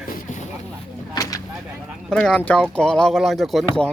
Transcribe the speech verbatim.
พนักงานชาวเกาะเรากำลังจะขนของ